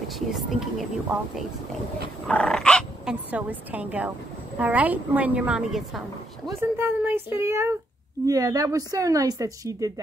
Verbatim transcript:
But she is thinking of you all day today. Uh, and so is Tango. All right, when your mommy gets home. Wasn't that a nice video? Yeah, that was so nice that she did that.